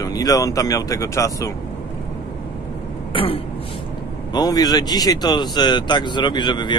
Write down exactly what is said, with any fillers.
Ile on tam miał tego czasu? No mówi, że dzisiaj to z, tak zrobi, żeby